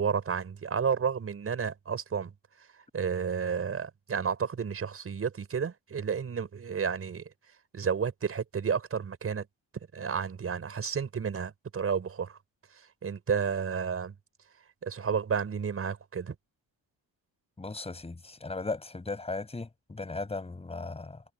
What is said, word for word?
ورط عندي، على الرغم ان انا اصلا آه يعني اعتقد ان شخصيتي كده، لان يعني زودت الحتة دي اكتر ما كانت عندي، يعني حسنت منها بطريقة او باخرى. انت صحابك بقى عاملين ايه معاك وكده؟ بص يا سيدي، انا بدات في بدايه حياتي بني ادم